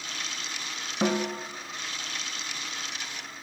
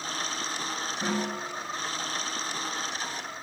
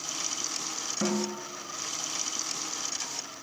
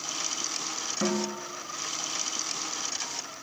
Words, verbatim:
(no speech)